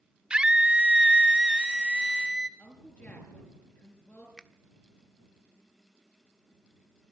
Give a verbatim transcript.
Uncle Jack was convulsed.